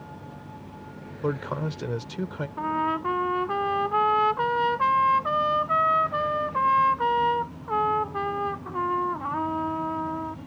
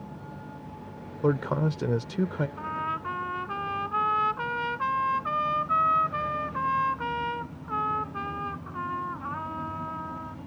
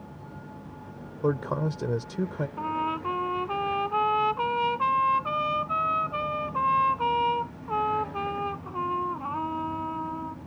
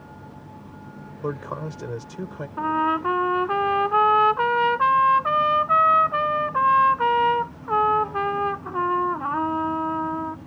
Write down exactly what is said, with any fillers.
Lord Coniston is too kind.